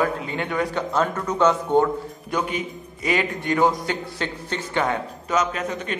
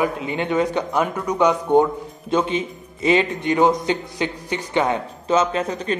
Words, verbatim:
Linear जो है इसका अंटूटू का स्कोर जो कि eight zero six six six का है। तो आप कह सकते हो कि